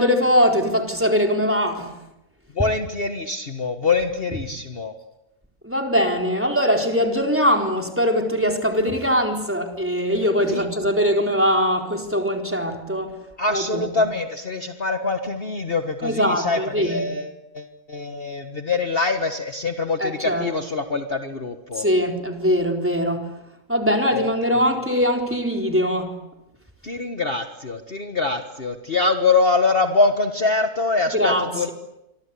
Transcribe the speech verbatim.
Le foto, ti faccio sapere come va. Volentierissimo, volentierissimo. Va bene, allora ci riaggiorniamo, spero che tu riesca a vedere i Guns e io poi ti faccio sapere come va questo concerto. Assolutamente, se riesci a fare qualche video che così esatto, sai perché sì. Vedere il live è sempre molto eh, indicativo certo. Sulla qualità del gruppo. Sì, è vero, è vero. Va bene, ora ti manderò anche, anche i video. Ti ringrazio, ti ringrazio, ti auguro allora buon concerto e aspetto tu